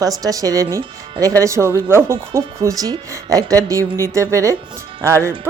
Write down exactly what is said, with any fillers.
ব্রেকফাস্টটা সেরে নিই। আর এখানে সৌভিকবাবু খুব খুশি একটা ডিম নিতে পেরে। আর